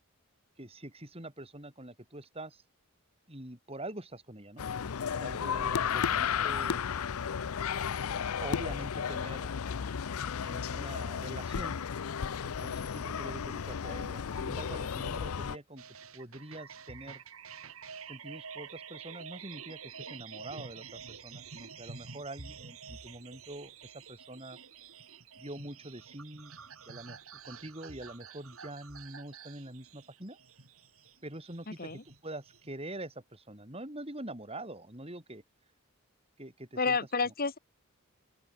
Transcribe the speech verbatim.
que si existe una persona con la que tú estás y por algo estás con ella, ¿no? Por algo decidiste, obviamente, tener una relación. Con que podrías tener sentimientos por otras personas no significa que estés enamorado de la otra persona, sino que a lo mejor alguien, en, en tu momento esa persona dio mucho de sí y a la mejor, contigo y a lo mejor ya no están en la misma página, pero eso no quita que Okay. tú puedas querer a esa persona. No, no digo enamorado, no digo que, que, que te Pero, sientas pero es como... que es,